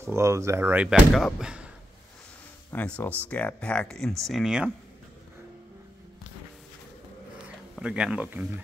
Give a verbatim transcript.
Close that right back up. Nice little Scat Pack insignia. But again, looking